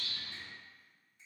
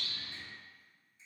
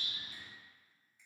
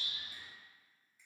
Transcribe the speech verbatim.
(no speech)